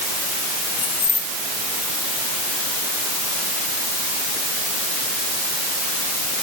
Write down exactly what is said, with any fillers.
(no speech)